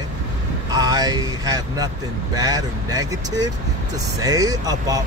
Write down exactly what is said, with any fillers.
I have nothing bad or negative to say about